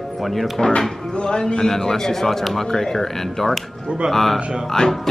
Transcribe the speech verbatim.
one unicorn, and then the last two slots are Muckraker and Dark. Uh, I